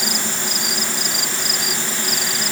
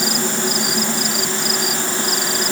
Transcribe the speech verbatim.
(no speech)